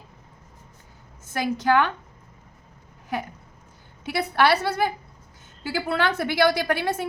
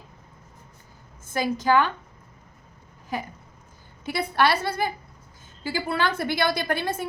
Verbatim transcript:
संख्या है। ठीक है, आया समझ में? क्योंकि पूर्णांक सभी क्या होती है, परिमेय संख्या